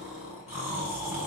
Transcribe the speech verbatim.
(no speech)